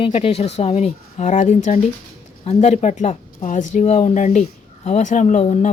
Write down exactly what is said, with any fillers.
వెంకటేశ్వర స్వామిని ఆరాధించండి. అందరి పట్ల పాజిటివ్గా ఉండండి. అవసరంలో ఉన్న